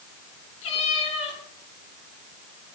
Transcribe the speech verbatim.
(no speech)